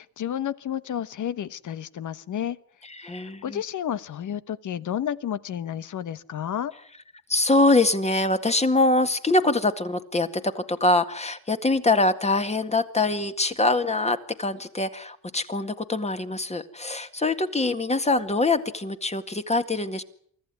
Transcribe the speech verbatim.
自分の気持ちを整理したりしてますね。へご自え。身はそういう時、どんな気持ちになりそうですか？そうですね。私も好きなことだと思ってやってたことが、やってみたら大変だったり、違うなって感じて落ち込んだこともあります。そういう時、皆さんどうやって気持ちを切り替えてるんでしょう？